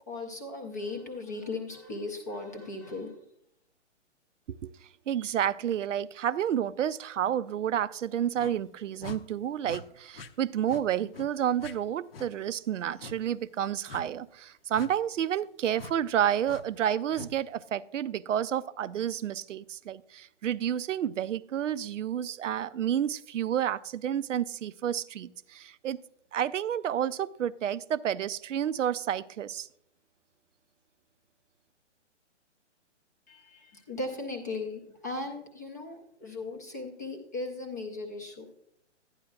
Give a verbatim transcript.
also a way to reclaim space for the people. Exactly. Like, have you noticed how road accidents are increasing too? Like, with more vehicles on the road, the risk naturally becomes higher. Sometimes even careful dri- drivers get affected because of others' mistakes. Like, reducing vehicles use uh, means fewer accidents and safer streets. It, I think it also protects the pedestrians or cyclists. Definitely. And you know, road safety is a major issue.